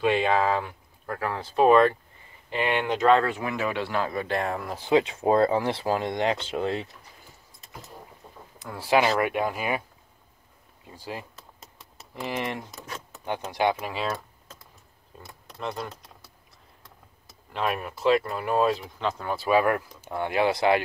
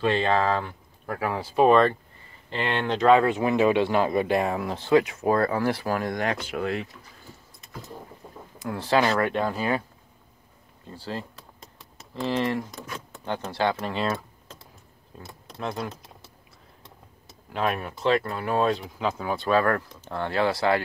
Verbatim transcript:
basically um, work on this Ford, and the driver's window does not go down. The switch for it on this one is actually in the center right down here, you can see, and nothing's happening here. Nothing, not even a click, no noise, nothing whatsoever. Uh, the other side,